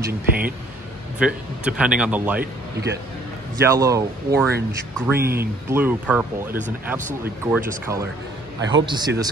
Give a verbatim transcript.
paint. Depending on the light, you get yellow, orange, green, blue, purple. It is an absolutely gorgeous color. I hope to see this